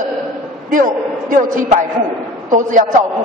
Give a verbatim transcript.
六六七百户都是要照顾。